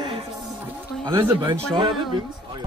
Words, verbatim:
Are those the bone straw?